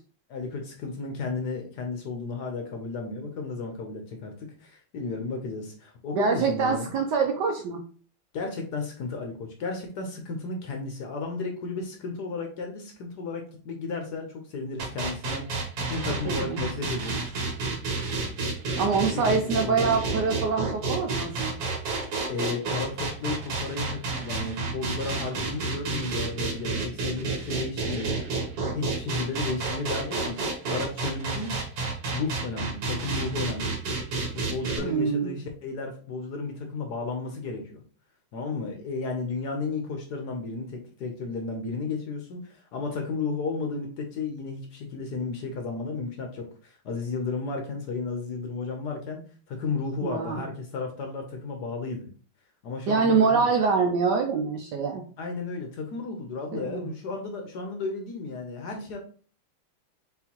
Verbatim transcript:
adequate sıkıntının kendine kendisi olduğunu hala kabullenmiyor. Bakalım ne zaman kabul edecek artık. Bilmiyorum, bakacağız. O Gerçekten sıkıntı Ali Koç mu? Gerçekten sıkıntı Ali Koç. Gerçekten sıkıntının kendisi. Adam direkt kulübe sıkıntı olarak geldi. Sıkıntı olarak gitmek giderse çok sevinirim kendisine. Ama onun sayesinde bayağı para falan toplamaz mı? Eee para toplayıp bu parayı yani futbolculara harcayıp istediği şey için hiçbir şekilde de değiştirmek lazım. Para çözümünün bu önemli. Takım bu önemli. Futbolcuların yaşadığı şeyler, futbolcuların bir takımla bağlanması gerekiyor. Tamam mı? E yani dünyanın en iyi koçlarından birini, teknik direktörlerinden birini getiriyorsun. Ama takım ruhu olmadığı müddetçe yine hiçbir şekilde senin bir şey kazanmana mümkünat yok. Aziz Yıldırım varken, Sayın Aziz Yıldırım hocam varken takım ruhu vardı. Wow. Herkes, taraftarlar takıma bağlıydı. Ama şu yani anda moral vermiyor öyle mi şeye? Aynen öyle. Takım ruhudur abla ya. Şu anda da şu anda da öyle değil mi yani? Her şey